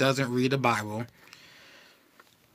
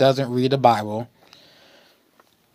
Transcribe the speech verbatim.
doesn't read the Bible.